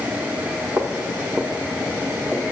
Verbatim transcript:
(no speech)